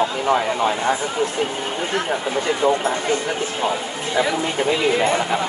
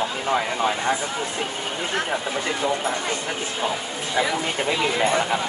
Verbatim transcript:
มีหน่อยหน่อยนะฮะก็คือซิมนิดๆเนี่ยแต่ไม่ใช่โจ๊กนะคือแค่ติดขอบแต่พรุ่งนี้จะไม่มีแล้วนะครับ